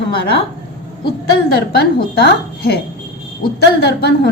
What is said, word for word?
हमारा उत्तल दर्पण होता है। उत्तल दर्पण